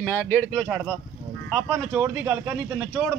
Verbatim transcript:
मैं डेढ़ किलो छाड़ता। ਆਪਾਂ ਨਿਚੋੜ ਦੀ ਗੱਲ ਕਰਨੀ ਤੇ ਨਿਚੋੜ